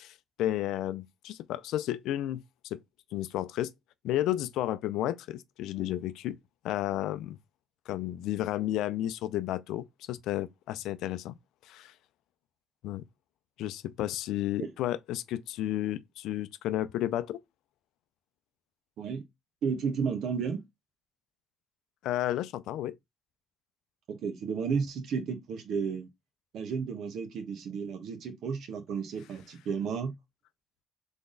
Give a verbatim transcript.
Ben, euh, je sais pas. Ça, c'est une, c'est c'est une histoire triste. Mais il y a d'autres histoires un peu moins tristes que j'ai déjà vécues. Euh, comme vivre à Miami sur des bateaux. Ça, c'était assez intéressant. Ouais. Je sais pas si toi, est-ce que tu, tu, tu connais un peu les bateaux? Oui. Tu, tu, tu m'entends bien? Euh, là, je t'entends, oui. Ok, je demandais si tu étais proche de la jeune demoiselle qui est décédée là. Vous étiez proche, tu la connaissais particulièrement.